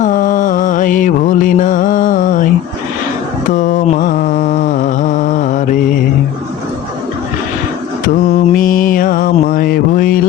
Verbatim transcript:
ভুলি নাই তোমারে, তুমি আমায় ভুইলা